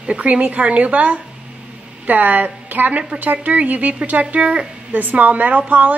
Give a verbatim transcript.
the creamy carnauba, the cabinet protector, U V protector, the small metal polish.